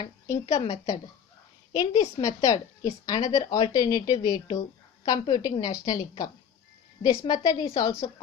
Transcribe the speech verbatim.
income method. In this method is another alternative way to computing national income. This method is also